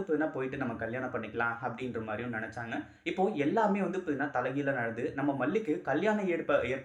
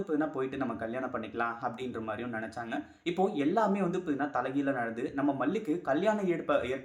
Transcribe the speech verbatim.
இப்போ போயிட்டு நம்ம கல்யாணம் பண்ணிக்கலாம் அப்படின்ற மாதிரியும் நினைச்சாங்க. இப்போ எல்லாமே வந்து தலைகீழ நடந்து நம்ம மல்லிக்கு கல்யாணம் ஏற்ப